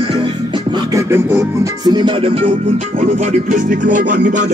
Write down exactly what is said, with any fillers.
Market them open, cinema them open, all over the place the club and the